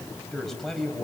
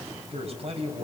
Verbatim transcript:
There is plenty of